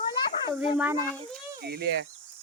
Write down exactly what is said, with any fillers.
तो विमान आहे.